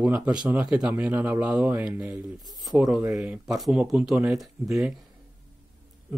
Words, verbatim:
Algunas personas que también han hablado en el foro de parfumo punto net de